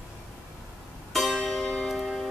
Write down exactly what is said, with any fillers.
(no speech)